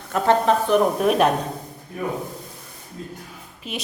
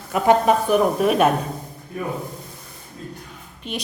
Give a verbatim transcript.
Kapatmak zor oldu öyle Ali. Yok.